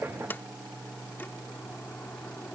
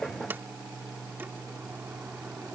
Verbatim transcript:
(no speech)